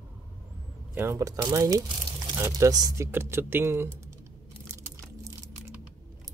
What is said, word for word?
Yang pertama ini ada stiker cuting